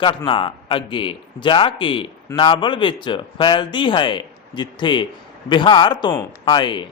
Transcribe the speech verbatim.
ਘਟਨਾ ਅੱਗੇ ਜਾ ਕੇ ਨਾਵਲ ਵਿੱਚ ਫੈਲਦੀ ਹੈ, ਜਿੱਥੇ ਬਿਹਾਰ ਤੋਂ ਆਏ